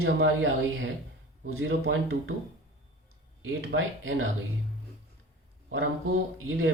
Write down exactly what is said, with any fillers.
जो हमारी आ गई है वो zero point two to eight by N आ गई है और हमको ये